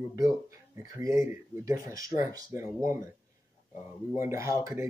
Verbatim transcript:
We were built and created with different strengths than a woman. Uh, we wonder how could they